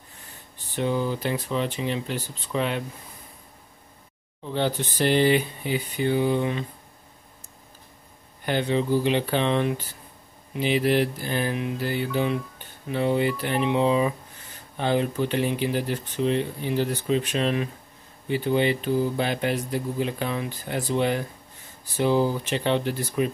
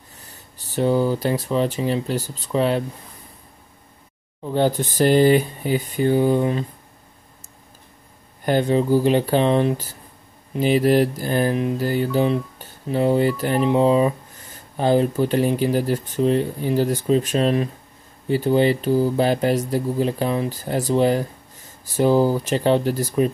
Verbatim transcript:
So thanks for watching, and please subscribe. Forgot to say, if you have your Google account needed and you don't know it anymore, I will put a link in the in the description with a way to bypass the Google account as well. So check out the description.